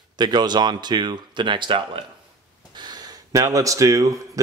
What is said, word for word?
that goes on to the next outlet. Now let's do the